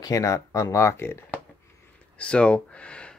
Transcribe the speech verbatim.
cannot unlock it. So